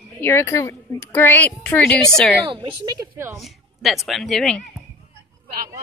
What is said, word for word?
You're a great producer. We should make a film. We should make a film. That's what I'm doing.